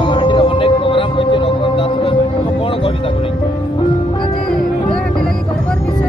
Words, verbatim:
अनेक प्रोग्राम होती रघुनाथ दास कौन कहबी ताको नहीं आज बेलाहाटी लगी गर्वर विषय